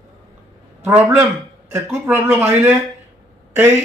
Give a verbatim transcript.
problem एकू problem आइले